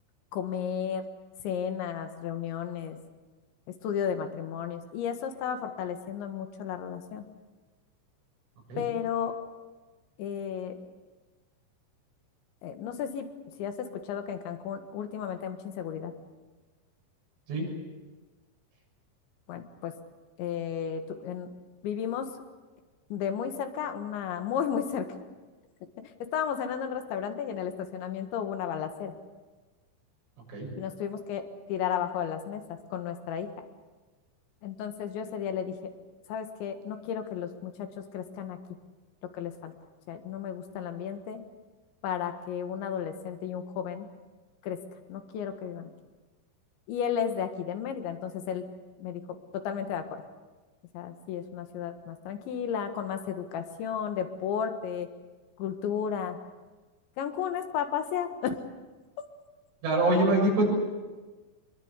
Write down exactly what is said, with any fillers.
comer, cenas, reuniones, estudio de matrimonios, y eso estaba fortaleciendo mucho la relación. Ok. Pero eh, eh, no sé si, si has escuchado que en Cancún últimamente hay mucha inseguridad. Sí. Bueno, pues eh, tu- en- vivimos de muy cerca, una muy, muy cerca. Estábamos cenando en un restaurante y en el estacionamiento hubo una balacera Ok. y nos tuvimos que tirar abajo de las mesas con nuestra hija. Entonces yo ese día le dije, ¿sabes qué? No quiero que los muchachos crezcan aquí, lo que les falta. O sea, no me gusta el ambiente para que un adolescente y un joven crezca. No quiero que vivan aquí. Y él es de aquí, de Mérida, entonces él me dijo, totalmente de acuerdo. O sea, sí es una ciudad más tranquila, con más educación, deporte, cultura. Cancún es para pasear. Claro, oye, Magdi, pues,